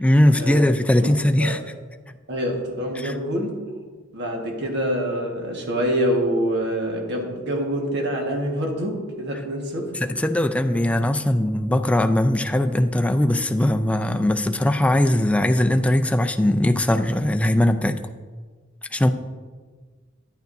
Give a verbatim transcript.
امم في دقيقة، في ثلاثين ثانية. ايوه ترام جاب جون، بعد كده شوية وجاب جاب جون تاني عالمي برضو كده اتنين صفر. تص- تصدق وتأمن بيه، انا اصلا بكره ب- مش حابب انتر قوي، بس ب... ب... بس بصراحة عايز عايز الانتر يكسب عشان يكسر الهيمنة بتاعتكم. عشان